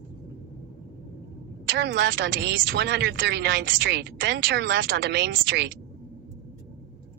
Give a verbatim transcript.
Turn left onto East one hundred thirty-ninth Street, then turn left onto Main Street.